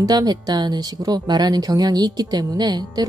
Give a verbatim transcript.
농담했다는 식으로 말하는 경향이 있기 때문에 때로